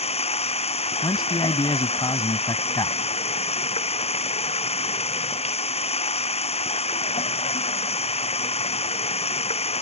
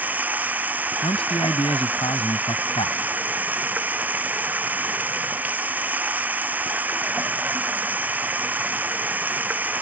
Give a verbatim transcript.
Hence the ideas of cause and effect fact.